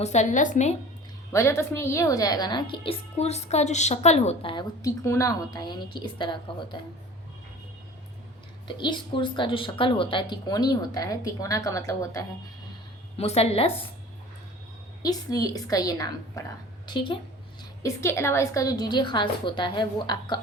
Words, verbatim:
मुसल्लस में वजह तस्नीया ये हो जाएगा ना कि इस कुर्स का जो शक्ल होता है वो तिकोना होता है, यानी कि इस तरह का होता है। तो इस कुर्स का जो शक्ल होता है तिकोनी होता है। तिकोना का मतलब होता है मुसल्लस, इसलिए इसका ये नाम पड़ा। ठीक है। इसके अलावा इसका जो जुज़े ख़ास होता है वो आपका